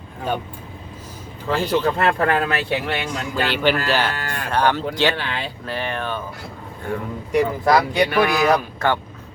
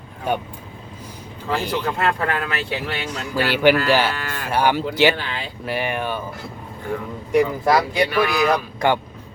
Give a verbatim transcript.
ครับขอให้สุขภาพพลานามัยแข็งแรงเหมือนกันมีเพิ่นก็สามเจ็ดแล้วเต็มสามเจ็ดพอดีครับครับ